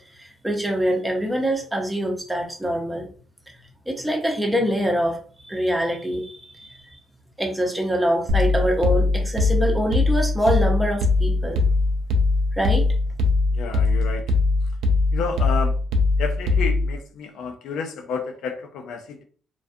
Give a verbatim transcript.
richer when everyone else assumes that's normal. It's like a hidden layer of reality existing alongside our own, accessible only to a small number of people, right? Yeah, you're right. You know, um, definitely it makes me uh, curious about the tetrachromacy